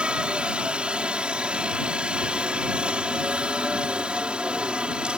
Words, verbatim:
(no speech)